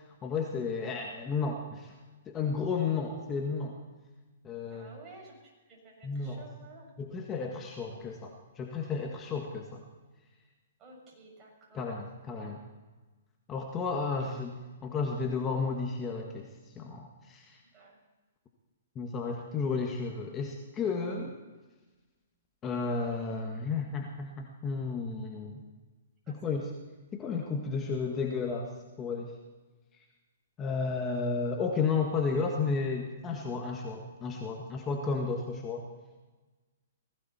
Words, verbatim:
En vrai, c'est euh, non. C'est un gros non. C'est non. Euh, Ah ouais, genre tu préfères être non. chauve. Je préfère être chauve que ça. Je préfère être chauve que ça. Ok, d'accord. Carrément, carrément. Alors toi, euh, je- donc là, je vais devoir modifier la question. Mais ça va être toujours les cheveux. Est-ce que... euh, hmm, C'est quoi une... Vas-y. C'est quoi une coupe de cheveux dégueulasse pour les filles? Euh, Ok, non, non, pas dégueulasse, mais un choix, un choix, un choix, un choix comme d'autres choix.